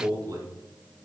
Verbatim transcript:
boldly.